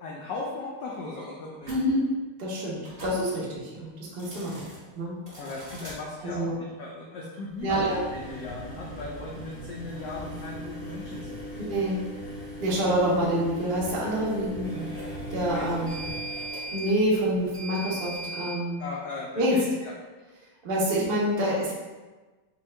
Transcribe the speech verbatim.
Ein Haufen Obdachloser unterbringen. Das stimmt. Das ist richtig, ja. Das kannst du machen, ne? Aber das tut der Bass ja auch nicht. Es tut Ja, niemand mit ja. zehn Milliarden, ne? Weil Leute mit zehn Milliarden keinen Wunsch sind. Ne. Ne, schau doch mal den, wie heißt der andere? Der, ähm, ne, von von Microsoft, ähm, Ah, äh, Bill Gates. Gates, ja. Weißt du, ich meine, da ist